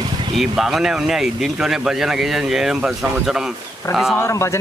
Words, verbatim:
ఈ బాగానే ఉన్నాయి. దీంట్లోనే భజన గీజన చేయడం ప్రతి సంవత్సరం ప్రతి సంవత్సరం భజన